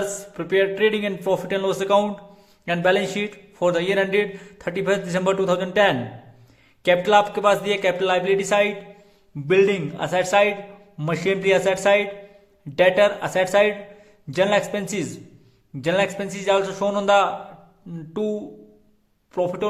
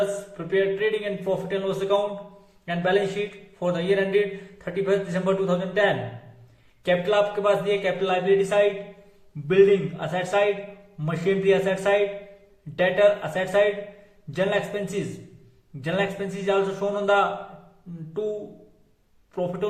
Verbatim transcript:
Prepare trading and profit and loss account and balance sheet for the year ended thirty-first December two thousand ten. Capital आपके पास दिए, capital liability side, building asset side, machinery asset side, debtor asset side, general expenses. General expenses is also shown on the two profit